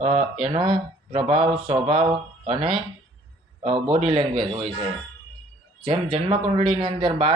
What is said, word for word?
એનો પ્રભાવ, સ્વભાવ અને બોડી લેંગ્વેજ હોય છે. જેમ જન્મકુંડળીની અંદર બાર